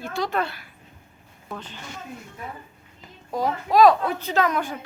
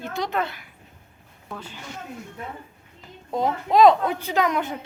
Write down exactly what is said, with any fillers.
І тут... О, о, от сюди можна